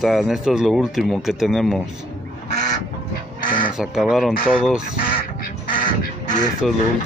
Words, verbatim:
Esto es lo último que tenemos. Se nos acabaron todos y esto es lo último.